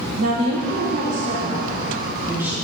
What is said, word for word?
Now the